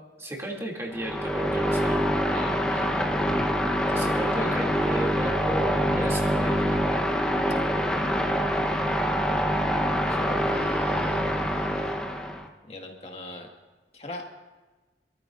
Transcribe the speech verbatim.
世界大会でやりたいわけですよ。世界大会って安くない。いやなんかな、キャラ